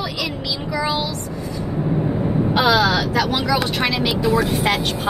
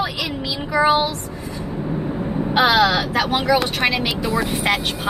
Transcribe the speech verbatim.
In Mean Girls, uh, that one girl was trying to make the word fetch